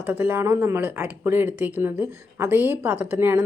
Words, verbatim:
പാത്രത്തിലാണോ നമ്മൾ അരിപ്പൊടി എടുത്തിരിക്കുന്നത് അതേ പാത്രത്തിൽ തന്നെയാണ്